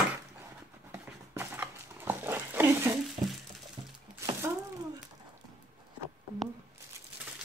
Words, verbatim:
Oh.